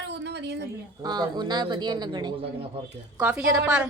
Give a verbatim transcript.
ਉਹਨਾਂ ਵਧੀਆ ਲੱਗਣੇ ਹਾਂ ਉਹਨਾਂ ਵਧੀਆ ਲੱਗਣੇ ਕਾਫੀ ਜ਼ਿਆਦਾ ਪਰ